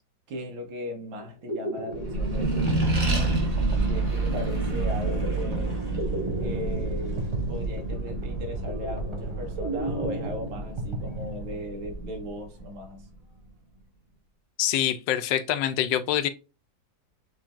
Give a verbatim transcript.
¿Qué es lo que más te llama la atención de ese músico? Si es que te parece algo que eh, podría inter- interesarle a muchas personas o es algo más así como de, de, de voz nomás. Sí, perfectamente. Yo podría